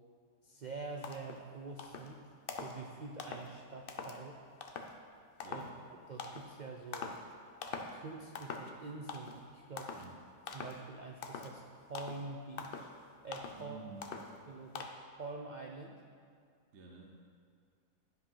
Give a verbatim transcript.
sehr, sehr großen, so gefühlt ein Stadtteil. Und dort gibt es ja so künstliche Inseln. Ich glaube, zum Beispiel eins, das heißt Palm Beach, äh, Palm, Palm Island. Ja, ne?